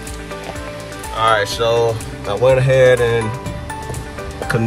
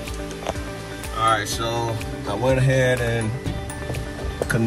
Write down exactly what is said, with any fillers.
All right, so I went ahead and